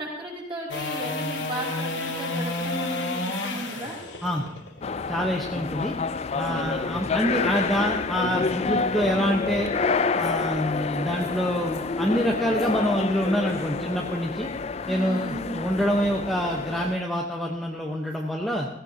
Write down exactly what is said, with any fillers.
ప్రకృతితోటి వెళ్ళి బాగా ప్రకృతితో గడపడం అనేది మీకు ఇష్టం ఉంటుందా? ఆ! చాలా ఇష్టం ఉంటుంది. ఆహ్, అన్ని ఆహ్, దా ఆ ప్రకృతితో ఎలా అంటే ఆహ్, దాంట్లో అన్ని రకాలుగా మనం అందులో ఉండాలనుకోండి. చిన్నప్పటి నుంచి నేను ఉండడమే ఒక గ్రామీణ వాతావరణంలో ఉండడం వల్ల